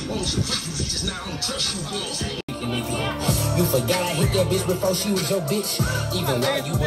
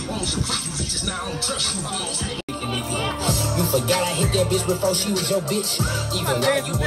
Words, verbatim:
You forgot I hit that bitch before she was your bitch. Even though you